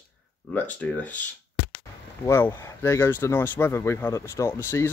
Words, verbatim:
Let's do this. Well, there goes the nice weather we've had at the start of the season.